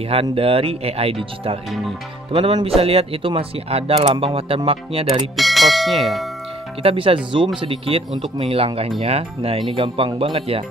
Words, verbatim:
dari A I digital ini. Teman-teman bisa lihat itu masih ada lambang watermarknya dari Picross-nya ya. Kita bisa zoom sedikit untuk menghilangkannya. Nah, ini gampang banget ya.